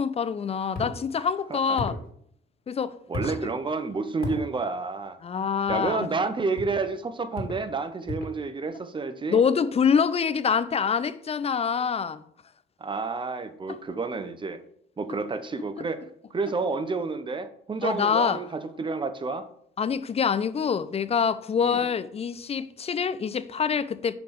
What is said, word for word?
너무 빠르구나. 나 진짜 한국과 그래서 원래 그런 건 못 숨기는 거야. 아. 야, 그럼 너한테 얘기를 해야지. 섭섭한데 나한테 제일 먼저 얘기를 했었어야지. 너도 블로그 얘기 나한테 안 했잖아. 아, 뭐 그거는 이제 뭐 그렇다 치고. 그래, 그래서 언제 오는데? 혼자 아, 오는 나... 거야? 아니면 가족들이랑 같이 와? 아니 그게 아니고 내가 구월 이십칠일, 이십팔일 그때